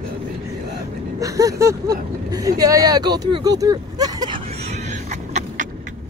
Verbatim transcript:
Yeah, yeah, go through, go through.